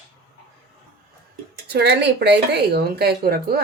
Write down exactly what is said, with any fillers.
చూడండి. ఇప్పుడైతే ఇగో వంకాయ కూరకు